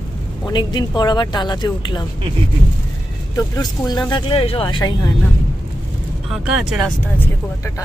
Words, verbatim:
অনেকদিন পর আবার টালাতে উঠলাম। টপলুর স্কুল না থাকলে এসব আশাই হয় না। ফাঁকা আছে রাস্তা আজকে, খুব একটা